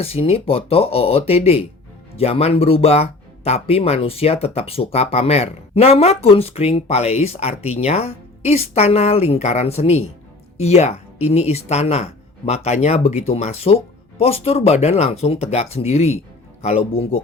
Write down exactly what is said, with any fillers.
Sini foto O O T D. Zaman berubah, tapi manusia tetap suka pamer. Nama Kunstkring Paleis artinya istana lingkaran seni. Iya, ini istana. Makanya begitu masuk, postur badan langsung tegak sendiri. Kalau bungkuk